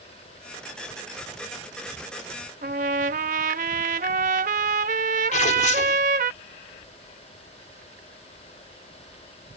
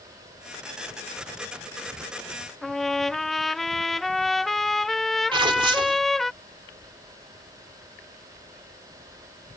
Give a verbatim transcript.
(no speech)